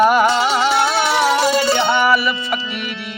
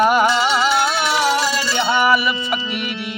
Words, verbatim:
हाल फकीरी